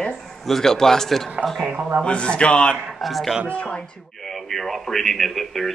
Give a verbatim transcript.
Liz got blasted. Okay, hold on. Liz is gone. She's uh, gone. She was trying to... uh, we are operating as if there's